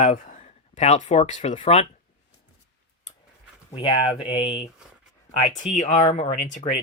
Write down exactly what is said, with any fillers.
have pallet forks for the front. We have a I T arm or an integrated